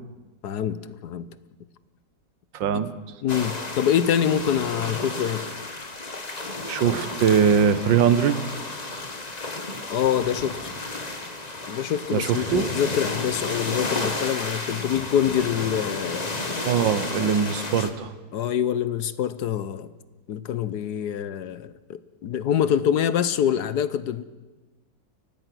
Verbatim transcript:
فهمتك فهمتك. فهمت. مم. طب ايه تاني ممكن اشوف ايه؟ شفت آه، ثلاثمية. اه ده شفته ده شفته ده بس مش شفته متذكر احداثه قوي، اللي هو كان بيتكلم عن ثلاثمية جندي ال- اه اللي من سبارتا. ايوه اللي من سبارتا، اللي كانوا بي هم ثلاثمية بس والاعداء كانت ضد-